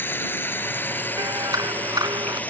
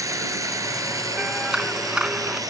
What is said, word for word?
(no speech)